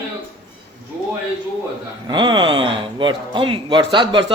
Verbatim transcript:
હા, વરસાદ વરસાદ